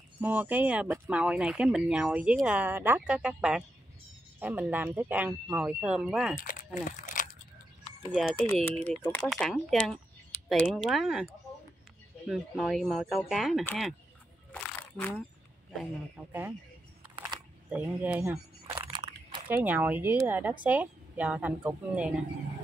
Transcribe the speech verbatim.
mua cái bịch mồi này, cái mình nhồi với đất á các bạn, để mình làm thức ăn mồi thơm quá à. Nè. Bây giờ cái gì thì cũng có sẵn trơn, tiện quá à. Ừ, mồi mồi câu cá nè ha. Đó. Đây mồi câu cá tiện ghê ha. Cái nhồi với đất sét dò thành cục như này nè.